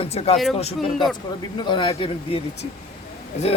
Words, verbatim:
কাজ করে সুন্দর কাজ করে বিভিন্ন ধরনের আইটেম দিয়ে দিচ্ছি।